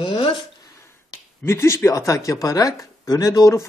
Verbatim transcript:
Müthiş bir atak yaparak öne doğru